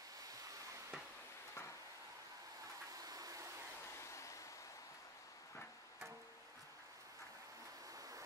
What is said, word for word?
(no speech)